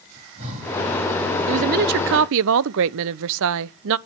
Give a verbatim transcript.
It was a miniature copy of all the great men of Versailles, not